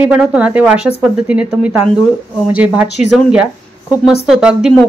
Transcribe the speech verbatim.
बनवतो ना तेव्हा अशाच पद्धतीने तुम्ही तांदूळ म्हणजे भात शिजवून घ्या, खूप मस्त होतं, अगदी